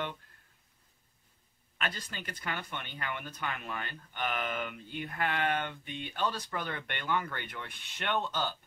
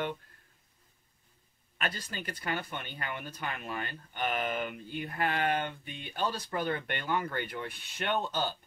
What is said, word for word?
I just think it's kind of funny how in the timeline, um, you have the eldest brother of Balon Greyjoy show up